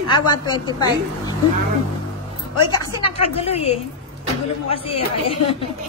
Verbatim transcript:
Ah, one twenty-five. Oy, kasi nang kagulo eh. Kagulo mo kasi.